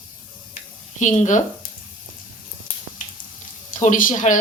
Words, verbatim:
हिंग, थोडीशी हळद,